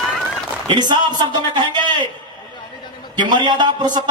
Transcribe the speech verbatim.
इन साफ शब्दों में कहेंगे कि मर्यादा पुरुषोत्तम